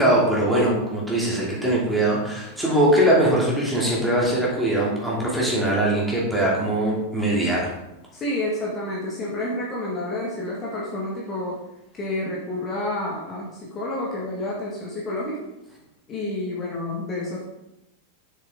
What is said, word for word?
Claro, pero bueno, como tú dices, hay que tener cuidado. Supongo que la mejor solución siempre va a ser acudir a un, a un profesional, a alguien que pueda como mediar. Sí, exactamente. Siempre es recomendable decirle a esta persona tipo que recurra a, a psicólogo, que vaya a atención psicológica. Y bueno, de eso